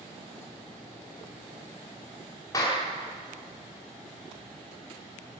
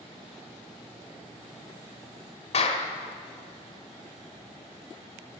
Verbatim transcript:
(no speech)